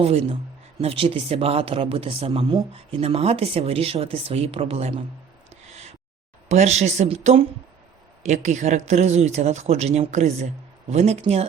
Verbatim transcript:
Половину – навчитися багато робити самому і намагатися вирішувати свої проблеми. Перший симптом, який характеризується надходженням кризи, виникнення